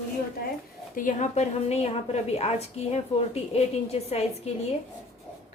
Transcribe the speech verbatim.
होता है। तो यहाँ पर हमने यहाँ पर अभी आज की है फोर्टी एट इंचेस साइज़ के लिए